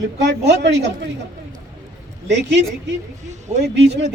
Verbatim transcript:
फ्लिपकार्ट बहुत बड़ी कंपनी, लेकिन वो एक बीच में